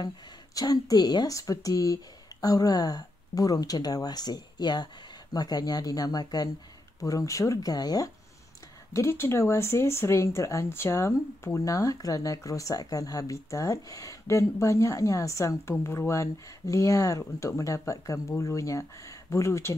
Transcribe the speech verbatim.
cantik ya, seperti aura burung cendrawasih ya, makanya dinamakan burung syurga ya. Jadi cendrawasih sering terancam punah kerana kerosakan habitat dan banyaknya sang pemburuan liar untuk mendapatkan bulunya. Bulu